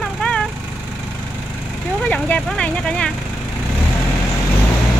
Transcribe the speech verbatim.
không có chưa có dọn dẹp con này nha cả nhà.